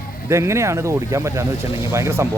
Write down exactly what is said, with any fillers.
ഇതെങ്ങനെയാണ് ഇത് ഓടിക്കാൻ പറ്റുകയെന്ന് വെച്ചിട്ടുണ്ടെങ്കിൽ ഭയങ്കര സംഭവം.